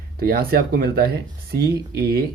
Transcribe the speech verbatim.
तो यहाँ से आपको मिलता है सी ए